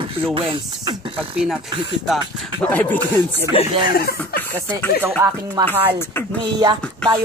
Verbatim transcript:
influence. Pag pinatay kita, no evidence. Evidence. Kasi ikaw aking mahal. Mia, tayo